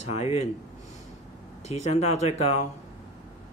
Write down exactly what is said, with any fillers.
察院提升到最高。